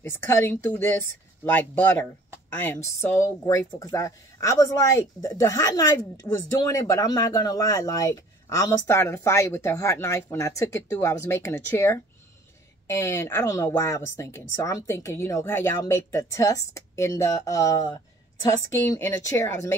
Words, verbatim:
It's cutting through this like butter. I am so grateful because I, I was like, the, the hot knife was doing it, but I'm not going to lie. Like, I almost started a fire with the hot knife when I took it through. I was making a chair. And I don't know why I was thinking. So I'm thinking, you know, how y'all make the tusk in the uh, tusking in a chair. I was making